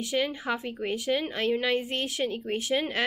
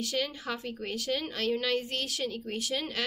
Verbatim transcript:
half equation, ionization equation